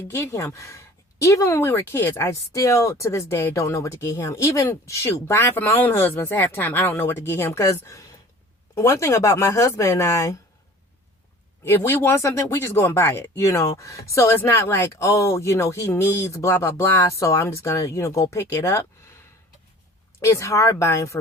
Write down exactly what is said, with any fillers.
get him. Even when we were kids, I still, to this day, don't know what to get him. Even, shoot, buying for my own husband's half time, I don't know what to get him. Because one thing about my husband and I, if we want something, we just go and buy it, you know. So it's not like, oh, you know, he needs blah, blah, blah, so I'm just going to, you know, go pick it up. It's hard buying for